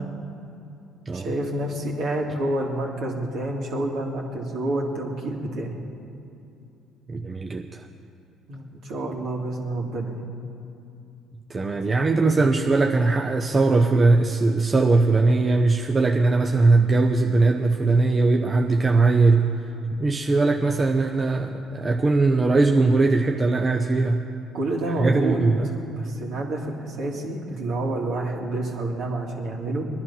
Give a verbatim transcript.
اه. شايف نفسي قاعد جوه المركز بتاعي، مش هقول بقى المركز، جوه التوكيل بتاعي. جميل جدا. ان شاء الله باذن ربنا. تمام، يعني انت مثلا مش في بالك انا هحقق الثوره الفلانيه، الثروه الفلانيه، مش في بالك ان انا مثلا هتجوز البني ادم الفلانيه ويبقى عندي كام عيل، مش في بالك مثلا ان احنا اكون رئيس جمهوريه الحته اللي انا قاعد فيها. كل ده الحاجات موجود، اللي بس بس الهدف الاساسي اللي هو الواحد بيصحى وينام عشان يعمله